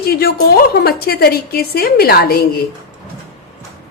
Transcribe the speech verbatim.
चीजों को हम अच्छे तरीके से मिला लेंगे।